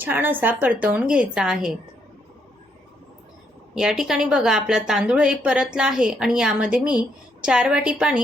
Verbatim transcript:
छान असा परतवून घ्यायचा आहे। या ठिकाणी बघा आपला तांदूळ हे परतला आहे आणि यामध्ये मी चार वाटी पाणी